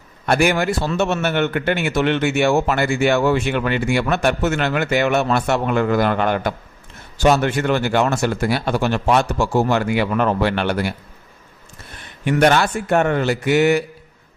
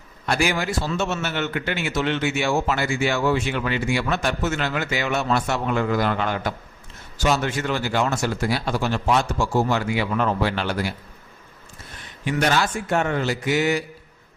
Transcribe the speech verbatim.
அதே மாதிரி சொந்த பந்தங்கள்கிட்ட நீங்கள் தொழில் ரீதியாகவோ பண ரீதியாகவோ விஷயங்கள் பண்ணிட்டு இருந்தீங்க அப்படின்னா தற்போது நிலைமையில தேவையில்லாத மனஸ்தாபங்கள் இருக்கிறதான காலகட்டம். ஸோ அந்த விஷயத்தில் கொஞ்சம் கவனம் செலுத்துங்க. அதை கொஞ்சம் பார்த்து பக்குவமாக இருந்தீங்க அப்படின்னா ரொம்ப நல்லதுங்க. இந்த ராசிக்காரர்களுக்கு